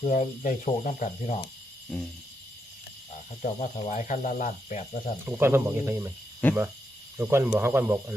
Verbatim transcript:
เพื่อได้โชคนำกันพี่น้องอืมอ่าเขาเจ้ามาถวายคันละล้านแปดว่าซั่นทุกคนเพิ่นบอกยังไงมั้ยเห็นบ่ทุกคนบอกเฮากันบอก